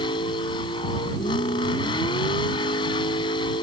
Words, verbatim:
(no speech)